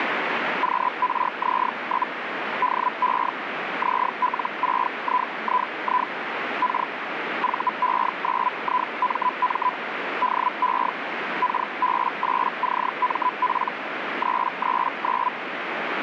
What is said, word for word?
(no speech)